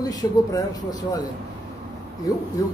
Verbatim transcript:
Quando ele chegou para ela e falou assim, olha, eu, eu